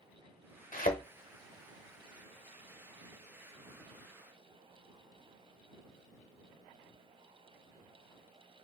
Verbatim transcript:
(no speech)